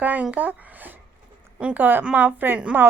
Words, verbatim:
ఇంకా ఇంకా మా ఫ్రెండ్ మా